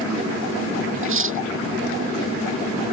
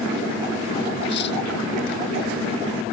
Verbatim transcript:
(no speech)